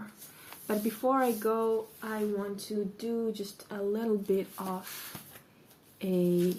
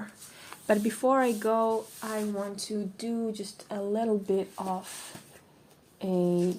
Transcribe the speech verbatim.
But before I go, I want to do just a little bit of a